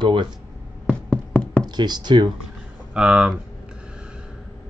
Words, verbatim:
go with case two. Um,